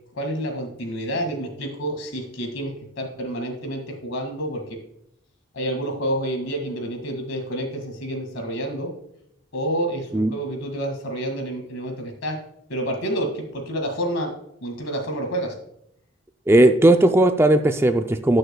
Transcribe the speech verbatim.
¿Cuál es la continuidad? Me explico si es que tienes que estar permanentemente jugando, porque hay algunos juegos hoy en día que independiente de que tú te desconectes se siguen desarrollando, o es un Mm. juego que tú te vas desarrollando en el, en el momento que estás. Pero partiendo, ¿por qué, por qué plataforma o en qué plataforma lo juegas? Eh, todos estos juegos están en P C porque es como